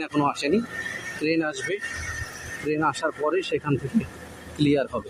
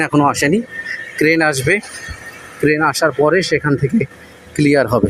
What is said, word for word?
এখনও আসেনি, ক্রেন আসবে, ক্রেন আসার পরে সেখান থেকে ক্লিয়ার হবে।